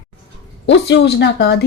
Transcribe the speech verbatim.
उस योजना का